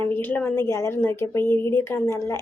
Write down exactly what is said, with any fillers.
വീട്ടിൽ വന്ന് ഗാലറി നോക്കിയപ്പോൾ ഈ വീഡിയോ കാണുന്ന നല്ല